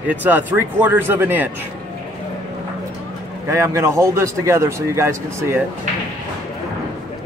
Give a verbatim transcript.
It's uh, three quarters of an inch. Okay, I'm going to hold this together so you guys can see it.